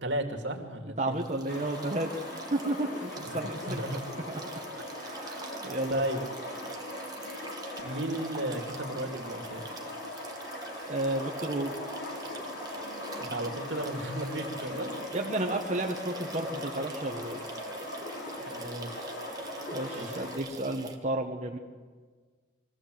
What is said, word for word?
ثلاثة صح ولا انت اتنين؟ عبيط ولا ايه؟ هو ثلاثة. يلا. طيب مين اللي كتب رواية البؤساء؟ آه، فيكتور هوجو. انت على طول كده ما فيش كده. يا ابني انا مقفل لعبة فورت الفرق، انت متعرفش ولا ايه؟ ماشي. ماشي، اديك سؤال محترم وجميل.